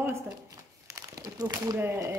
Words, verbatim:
Gosta e procura